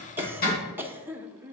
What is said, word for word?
(no speech)